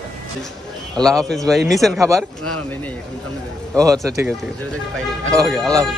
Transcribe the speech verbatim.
আল্লাহ হাফিজ ভাই। নিছেন খাবার? না না নেই, এখন সামনে যাই। ও আচ্ছা ঠিক আছে ঠিক আছে, ওকে আল্লাহ হাফিজ।